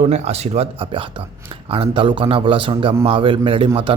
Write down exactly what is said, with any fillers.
ને આશીર્વાદ આપ્યા હતા. આણંદ તાલુકાના વલાસણ ગામમાં આવેલ મેલડી માતા